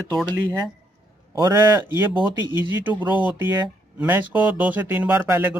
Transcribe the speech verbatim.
तोड़ ली है और ये बहुत ही इजी टू ग्रो होती है। मैं इसको दो से तीन बार पहले